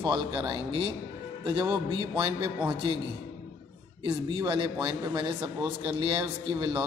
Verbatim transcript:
fall कराएंगे तो जब वो बी पॉइंट पे पहुंचेगी, इस बी वाले पॉइंट पे मैंने सपोज कर लिया है उसकी वेलोसिटी